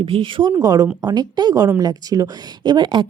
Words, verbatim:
ভীষণ গরম, অনেকটাই গরম লাগছিল। এবার এক